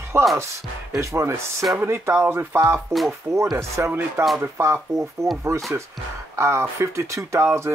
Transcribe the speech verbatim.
Plus, it's running seventy thousand five hundred forty-four. That's seventy thousand five hundred forty-four versus uh, fifty-two thousand